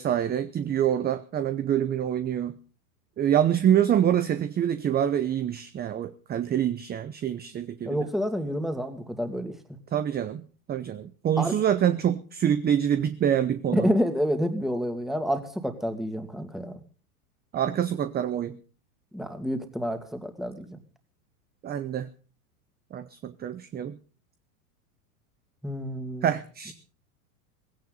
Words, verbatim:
vesaire. Gidiyor orada hemen bir bölümünü oynuyor. Ee, yanlış bilmiyorsam bu arada set ekibi de kibar ve iyiymiş. Yani o kaliteliymiş yani şeymiş set ekibi. Yoksa zaten yürümez abi bu kadar böyle işte. Tabii canım. Tabii canım. Konusu Ar- zaten çok sürükleyici ve bitmeyen bir konu. evet evet hep bir olay oluyor. Yani Arka Sokaklar diyeceğim kanka ya. Arka Sokaklar mı oyun? Ya büyük ihtimal Arka Sokaklar diyeceğim. Ben de. Arka Sokaklar düşünüyorum. Hmm. Heh.